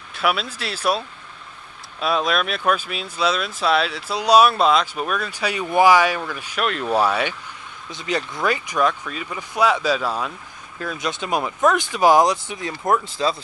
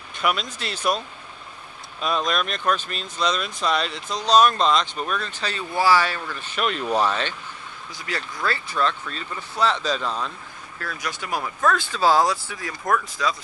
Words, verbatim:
Cummins diesel. Uh, Laramie, of course, means leather inside. It's a long box, but we're going to tell you why, and we're going to show you why. This would be a great truck for you to put a flatbed on here in just a moment. First of all, let's do the important stuff.